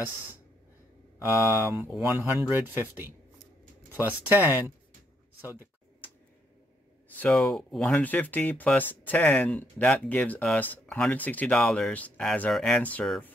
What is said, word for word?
um, one hundred fifty plus ten. So, the, so one hundred fifty plus ten, that gives us one hundred sixty dollars as our answer